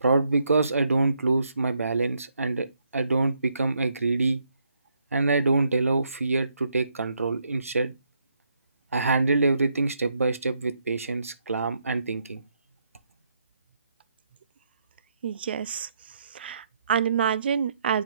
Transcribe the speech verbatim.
Proud because I don't lose my balance and I don't become a greedy and I don't allow fear to take control. Instead, I handled everything step by step with patience, calm, and thinking. Yes. And imagine as